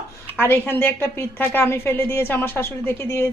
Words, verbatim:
আর এখান দিয়ে একটা পিঠ থাকা আমি ফেলে দিয়েছি, আমার শাশুড়ি দেখে দিয়ে